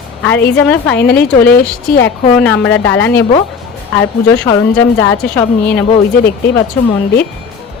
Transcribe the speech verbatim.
আর এই যে আমরা ফাইনালি চলে এসেছি, এখন আমরা ডালা নেব আর পুজোর সরঞ্জাম যা আছে সব নিয়ে নেব। ওই যে দেখতেই পাচ্ছ মন্দির,